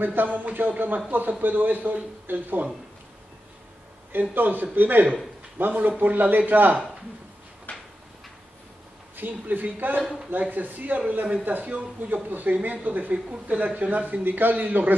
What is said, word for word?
Inventamos muchas otras más cosas, pero eso es el, el fondo. Entonces, primero, vámonos por la letra A. Simplificar la excesiva reglamentación cuyos procedimientos dificulten el accionar sindical y los